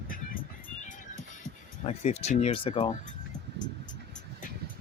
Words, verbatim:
like fifteen years ago.